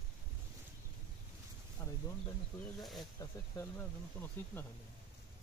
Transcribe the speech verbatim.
আর এই দোনটা নিয়ে একটা সেট ফেলবে যেন কোনো সিট না ফেলে।